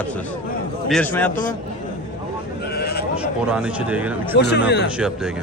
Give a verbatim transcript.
Bir yarışma yaptı mı? Şu Koran içi diye gene üç milyondan bir şey yaptı ekan.